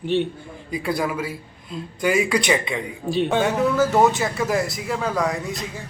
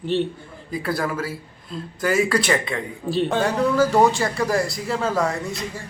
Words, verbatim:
ਜੀ ਇੱਕ ਜਨਵਰੀ ਤੇ ਇੱਕ ਚੈੱਕ ਹੈ ਜੀ ਜੀ ਮੈਨੂੰ ਉਹਨੇ ਦੋ ਚੈੱਕ ਦਏ ਸੀਗੇ, ਮੈਂ ਲਾਏ ਨਹੀਂ ਸੀਗੇ।